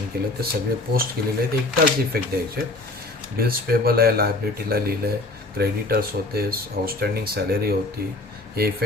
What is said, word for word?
केलं ते सगळे पोस्ट केलेले आहेत, एकटाच इफेक्ट द्यायचे. बिल्स पेबल आहे, लायबिलिटीला लिहिलं आहे, क्रेडिटर्स होते, आउटस्टँडिंग सॅलरी होती, हे इफेक्ट